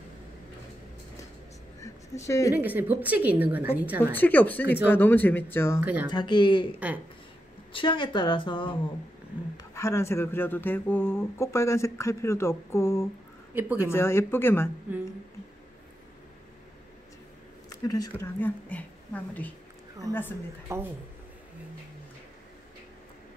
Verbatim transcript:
사실 이런 게 선생님 법칙이 있는 건 아니잖아요. 법칙이 없으니까 그죠? 너무 재밌죠. 그냥 자기 네. 취향에 따라서 뭐 파란색을 그려도 되고 꼭 빨간색 할 필요도 없고 예쁘게만 그죠? 예쁘게만 음. 이런 식으로 하면 네, 마무리 어. 끝났습니다. 어.